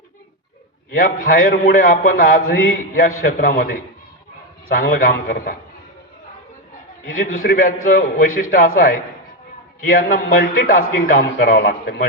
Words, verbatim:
या फायरमुळे आपण आजही या क्षेत्रामध्ये चांगलं काम करता। ही जी दुसरी बॅचचं वैशिष्ट्य असं आहे की यांना मल्टीटास्किंग काम करावं लागतं।